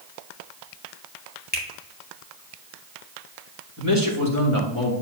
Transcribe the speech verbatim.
The mischief was done to Mo